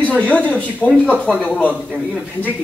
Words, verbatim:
그래서 여지없이 봉기가 투과되고 올라왔기 때문에 이는 편제기